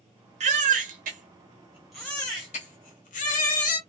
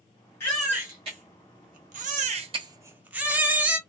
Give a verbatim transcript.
(no speech)